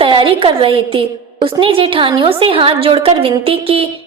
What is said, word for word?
तैयारी कर रही थी। उसने जेठानियों से हाथ जोड़कर विनती की